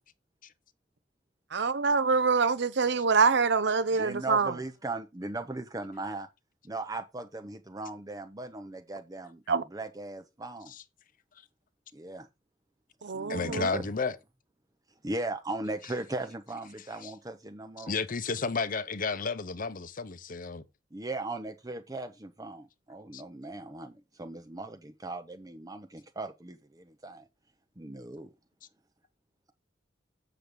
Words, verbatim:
I don't know, Ruru. I'm just telling you what I heard on the other end of the phone. No police come. Did no police come to my house? No, I fucked up and hit the wrong damn button on that goddamn black ass phone. Yeah. And they called you back. Yeah, on that clear caption phone, bitch. I won't touch it no more. Yeah, because you said somebody got it got letters or numbers or something. Said. Yeah, on that clear caption phone. Oh no, ma'am, honey. So Miss Mother can call. That means Mama can call the police at any time. No.